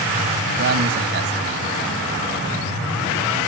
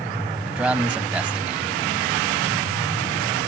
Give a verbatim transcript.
Maraming salamat.